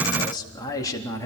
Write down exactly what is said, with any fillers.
I should not have